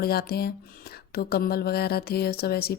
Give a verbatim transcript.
जाते हैं, तो कंबल वगैरह थे सब ऐसे